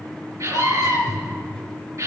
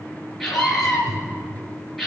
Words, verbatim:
(no speech)